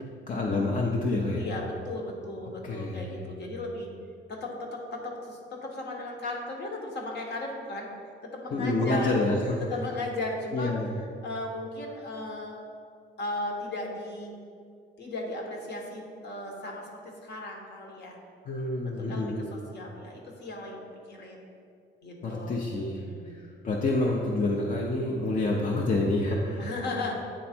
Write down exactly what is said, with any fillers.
Keagamaan gitu ya, Kak, ya? Iya, betul betul Oke. betul kayak gitu. Jadi lebih tetep tetep tetep ses tetep sama dengan karakternya tetep sama kayak karir bukan, tetep Mhm, mengajar mengajar ya? tetep mengajar cuma, Iya. eee, mungkin, eee eee, tidak di tidak diapresiasi, eee, sama seperti sekarang kali ya. Mmm, Bentuknya lebih ke mhm. sosial ya, itu sih yang lagi kupikirin, Ngerti gitu. sih. Berarti emang tujuan Kakak ini mulia banget ya ini ya?